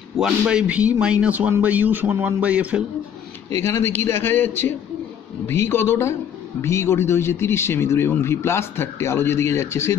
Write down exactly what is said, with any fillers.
One by V minus one by you সমান one by F L. এখানেতে কী দেখা যাচ্ছে, ভি কতটা, ভি গঠিত হয়েছে তিরিশ সেমি দূরে এবং ভি প্লাস থার্টি, আলো যেদিকে যাচ্ছে সে